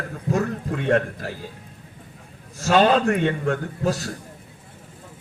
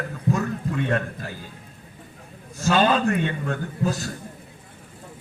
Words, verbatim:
பொருள் புரியாது தாயே. சாது என்பது பசு,